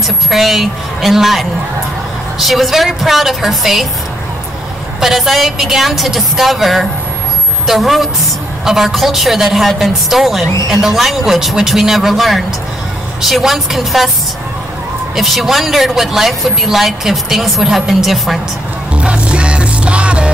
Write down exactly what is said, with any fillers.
to pray in Latin. She was very proud of her faith, but as I began to discover the roots of our culture that had been stolen and the language which we never learned, she once confessed if she wondered what life would be like if things would have been different.